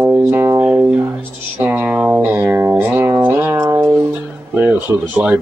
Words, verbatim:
Yeah, so the glide